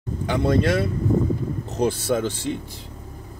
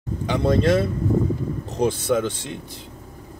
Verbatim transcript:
Amanhã, roçar o sítio.